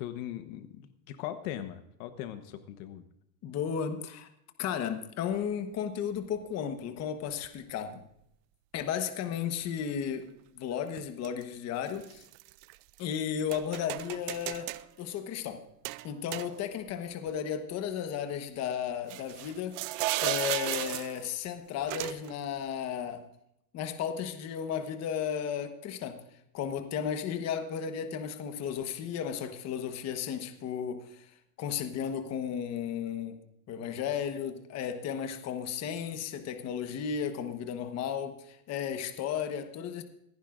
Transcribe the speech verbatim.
Tudo em- De qual tema? Qual o tema do seu conteúdo? Boa. Cara, é um conteúdo um pouco amplo, como eu posso explicar? É basicamente blogs e blogs diário e eu abordaria. Eu sou cristão, então eu tecnicamente abordaria todas as áreas da, da vida é, centradas na, nas pautas de uma vida cristã. Como temas, e abordaria temas como filosofia, mas só que filosofia assim, tipo, conciliando com o evangelho, é, temas como ciência, tecnologia, como vida normal, é, história, tudo,